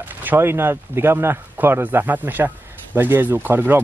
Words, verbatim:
چای نه دیگه نه کار زحمت میشه، بلکه از کارگرام